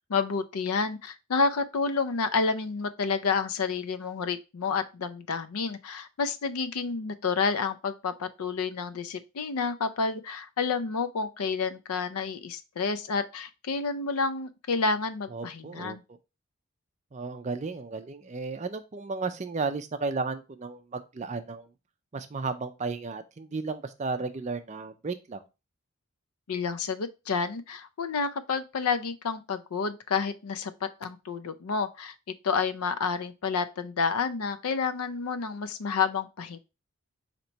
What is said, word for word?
Mabuti yan. Nakakatulong na alamin mo talaga ang sarili mong ritmo at damdamin. Mas nagiging natural ang pagpapatuloy ng disiplina kapag alam mo kung kailan ka nai-stress at kailan mo lang kailangan Opo, magpahinga. opo. Oo, ang galing, ang galing. Eh, ano pong mga senyales na kailangan ko ng maglaan ng mas mahabang pahinga at hindi lang basta regular na break lang? Bilang sagot dyan, una kapag palagi kang pagod kahit na sapat ang tulog mo, ito ay maaring palatandaan na kailangan mo ng mas mahabang pahinga.